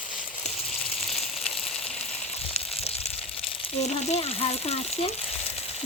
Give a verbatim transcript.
এভাবে হালকা আছে